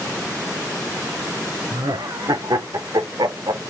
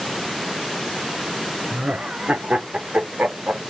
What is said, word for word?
(no speech)